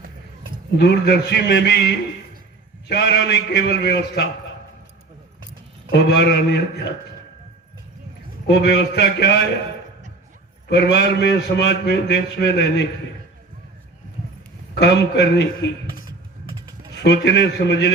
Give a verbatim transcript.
दूरदर्शी में भी चार आने केवल व्यवस्था और बारह आने अध्यात्म। वो व्यवस्था क्या है? परिवार में, समाज में, देश में रहने की, काम करने की, सोचने समझने